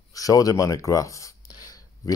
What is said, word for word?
show them on a graph. We